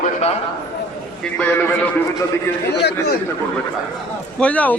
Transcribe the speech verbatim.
কিংবা এলোমেলো বিভিন্ন দিকে চেষ্টা করবেন না।